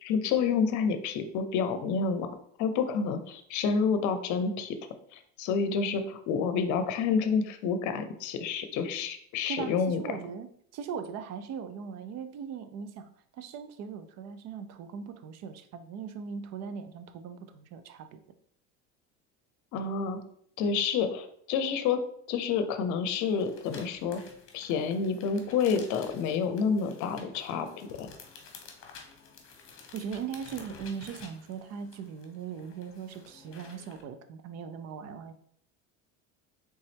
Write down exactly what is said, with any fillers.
是作用在你皮肤表面嘛，它又不可能深入到真皮层，所以就是我比较看重肤感，其实就是使对吧？其实我觉用感。得，其实我觉得还是有用的，因为毕竟你想，它身体乳涂在身上涂跟不涂是有差别的，那就说明涂在脸上涂跟不涂是有差别的。啊，对，是，就是说，就是可能是怎么说，便宜跟贵的没有那么大的差别。我觉得应该是你是想说它，就比如说有一些说是提亮效果的，可能它没有那么玩玩。